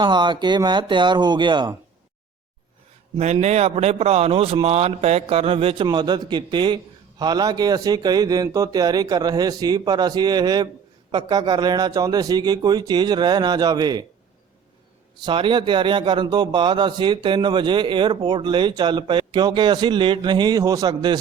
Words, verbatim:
ਨਹਾ ਕੇ ਮੈਂ ਤਿਆਰ ਹੋ ਗਿਆ। मैंने अपने भरा नूं समान पैक करन विच मदद की। हालांकि असी कई दिन तो तैयारी कर रहे सी, पर असी यह पक्का कर लेना चाहुंदे सी कि कोई चीज़ रह ना जावे। सारियां तैयारियां करन तो बाद असी तीन बजे एयरपोर्ट लई चल पए, क्योंकि असी लेट नहीं हो सकते।